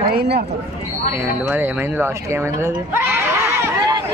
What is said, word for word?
అయింది మరి ఏమైంది లాస్ట్కి ఏమైంది అది